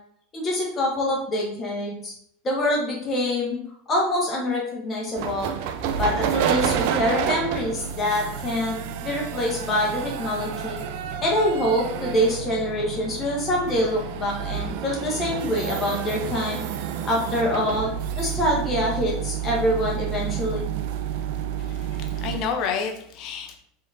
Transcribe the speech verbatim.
In just a couple of decades, the world became almost unrecognizable, but at least we carry memories that can be replaced by the technology. And I hope today's generations will someday look back and feel the same way about their time. After all, nostalgia hits everyone eventually. I know, right?